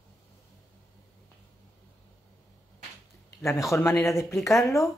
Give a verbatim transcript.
La mejor manera de explicarlo